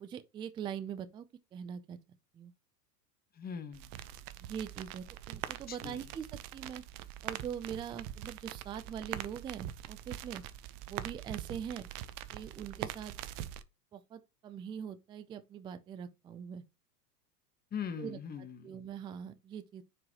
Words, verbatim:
मुझे एक लाइन में बताओ कि कहना क्या चाहती हो? हुँ। ये चीज़ है, तो उनको तो बता ही जी। नहीं सकती मैं। और जो मेरा मतलब जो साथ वाले लोग हैं ऑफ़िस में, वो भी ऐसे हैं कि उनके साथ बहुत कम ही होता है कि अपनी बातें रख पाऊँ मैं। नहीं हुँ, रख पाती हूँ हुँ। मैं, हाँ, ये चीज़।